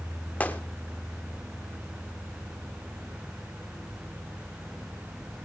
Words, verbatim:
(no speech)